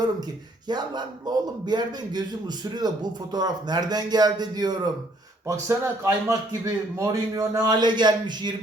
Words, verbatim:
diyorum ki ya lan oğlum bir yerden gözüm ısırıyor da bu fotoğraf nereden geldi diyorum. Baksana kaymak gibi Mourinho ne hale gelmiş yirmi